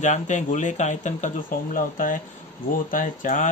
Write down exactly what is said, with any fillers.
जानते हैं गोले का आयतन का जो फॉर्मूला होता है वो होता है चार